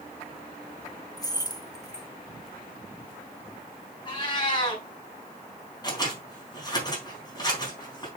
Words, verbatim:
(no speech)